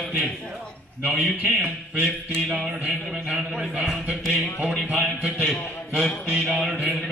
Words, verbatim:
No, you can. Fifty dollars, ten dollars, ten dollars, fifty, forty-five, fifty, fifty dollars, ten dollars.